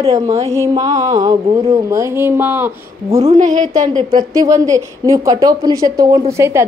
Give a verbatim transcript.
ಮಹಿಮಾ ಗುರು ಮಹಿಮಾ ಗುರುನ ಹೇಳ್ತಾನ್ರಿ. ಪ್ರತಿಯೊಂದು ನೀವು ಕಠೋಪನಿಷತ್ ತಗೊಂಡ್ರು ಸಹಿತ